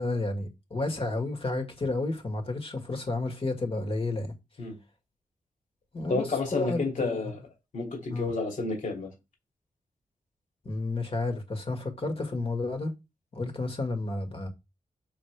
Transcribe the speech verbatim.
آه، يعني واسع قوي وفي حاجات كتير قوي، فما اعتقدش ان فرص العمل فيها تبقى قليلة يعني. مم. آه، توقع بس مثلا كل انك واحد. انت ممكن تتجوز اه على سن كام مثلا؟ مش عارف، بس انا فكرت في الموضوع ده. قلت مثلا لما ابقى